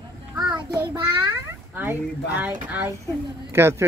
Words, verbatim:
Ờ, chị ba. Ai, ai, ai.